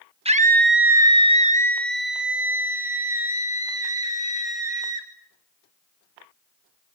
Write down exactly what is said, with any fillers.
(no speech)